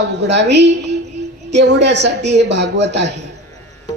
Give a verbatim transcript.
उघडावी तेवढ्यासाठी हे भागवत आहे।